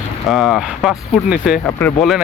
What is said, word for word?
passport নিছে, আপনি বলেন